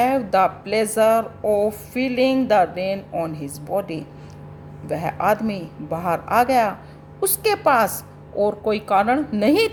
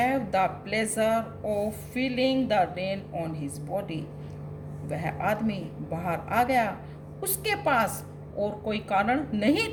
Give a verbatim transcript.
have the pleasure of feeling the rain on his body. वह आदमी बाहर आ गया, उसके पास और कोई कारण नहीं